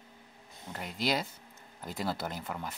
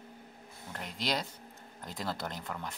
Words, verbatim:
rey diez, aquí tengo toda la información.